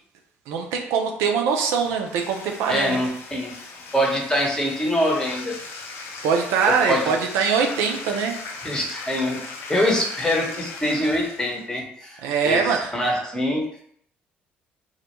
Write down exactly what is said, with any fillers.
não tem como ter uma noção, né? Não tem como ter parâmetro. É, não tem. Pode estar em cento e noventa. Pode estar, pode... pode estar em oitenta, né? Eu espero que esteja em oitenta, hein? É, mano. Assim,